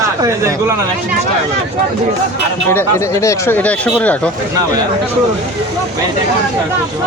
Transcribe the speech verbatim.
এটা এটা একশো এটা একশো করে রাখো না ভাইয়া।